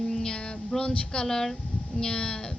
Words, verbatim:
bronze colour